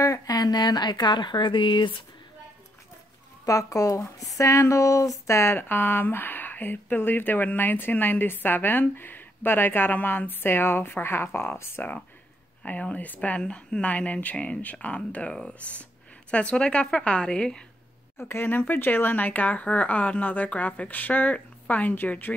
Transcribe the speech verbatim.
And then I got her these buckle sandals that um, I believe they were nineteen ninety-seven, but I got them on sale for half off, so I only spent nine and change on those. So that's what I got for Audie. Okay, and then for Jalen, I got her another graphic shirt, Find Your Dream.